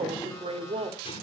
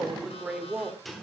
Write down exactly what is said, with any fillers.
Gray wolf.